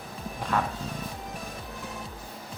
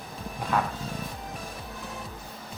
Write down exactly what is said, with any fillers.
นะครับ